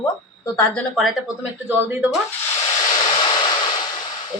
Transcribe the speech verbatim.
তো তার জন্য কড়াইতে প্রথমে একটু জল দিয়ে দেবো।